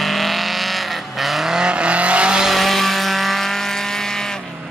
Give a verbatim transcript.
(no speech)